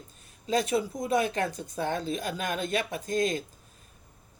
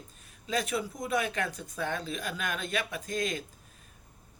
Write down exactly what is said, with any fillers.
และชนผู้ด้อยการศึกษาหรืออนาระยประเทศ